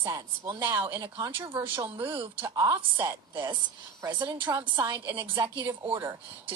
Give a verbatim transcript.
Cents. Well, now, in a controversial move to offset this, President Trump signed an executive order to